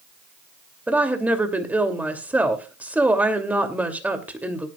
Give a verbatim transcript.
But I have never been ill myself, so I am not much up to invocations.